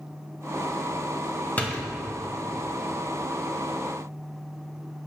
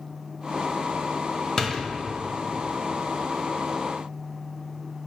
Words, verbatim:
(no speech)